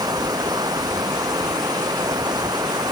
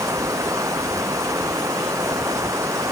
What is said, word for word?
(no speech)